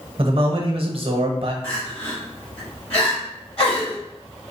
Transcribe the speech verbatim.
For the moment he was absorbed by